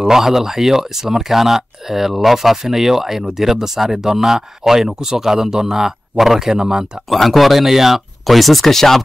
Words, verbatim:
loo hadalhayo isla markaana loo faafinayo aynu diiradda saari doonaa oo aynu ku soo qaadan doonaa wararkeena maanta. Waxaan ku horeynayaa qoysaska shacabka